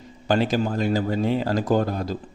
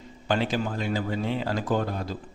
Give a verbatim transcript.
పనికి మాలినవని అనుకోరాదు.